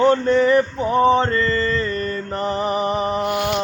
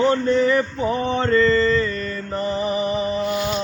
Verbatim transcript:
মনে পড়ে না।